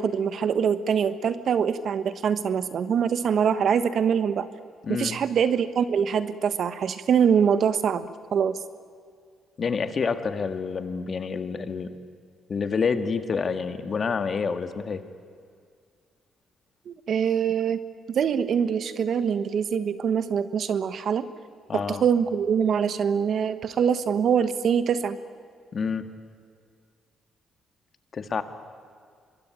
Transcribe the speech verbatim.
باخد المرحلة الأولى والتانية والتالتة، وقفت عند الخامسة مثلا، هما تسع مراحل عايزة أكملهم بقى. مفيش امم حد قادر يكمل لحد التاسعة، شايفين إن الموضوع صعب خلاص. يعني احكي لي اكتر، هي ال- يعني ال- ال- الليفلات دي بتبقى يعني بناء على ايه او لازمتها ايه؟ آه، زي الإنجليش كده، الإنجليزي بيكون مثلا اتناشر مرحلة، اه. فبتاخدهم كلهم علشان تخلصهم. هو السي تسعة. امم تسعة.